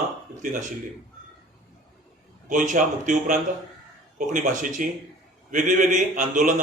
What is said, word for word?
उक्ती नाशिल्ली। गोंयच्या मुक्ती उपरांत कोंकणी भाशेची वेगळी वेगळी आंदोलनां